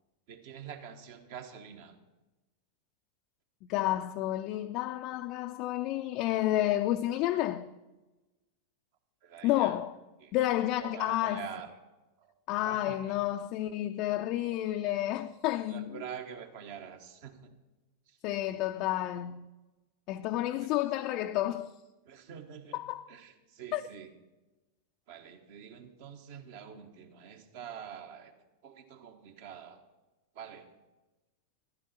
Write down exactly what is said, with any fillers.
¿De quién es la canción Gasolina? Gasolina, dame más gasolina. Eh, de Wisin y Yandel. De Daddy No, Yankee. de Daddy Yankee. Ponte a Ay, s- fallar. ay, no, sí, terrible. No Ay, esperaba que me fallaras. sí, total. Esto es un insulto al reggaetón. Sí, sí. Vale, y te digo entonces la última. Esta, esta es un poquito complicada. Vale.